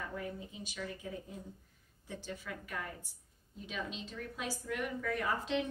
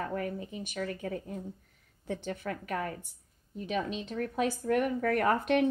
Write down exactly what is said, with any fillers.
that way, making sure to get it in the different guides. You don't need to replace the ribbon very often.